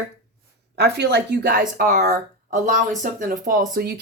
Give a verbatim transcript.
I feel like you guys are allowing something to fall so you